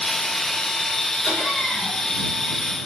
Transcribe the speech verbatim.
(no speech)